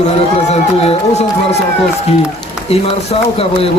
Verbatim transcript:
Reprezentuje Urząd Marszałkowski i marszałka województwa.